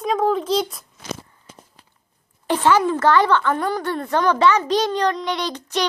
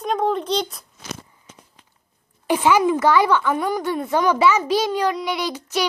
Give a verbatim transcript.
Tuvaletini bul git. Efendim galiba anlamadınız ama ben bilmiyorum nereye gideceğimi.